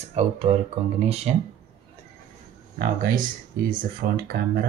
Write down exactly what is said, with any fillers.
auto recognition. Now guys, this is the front camera.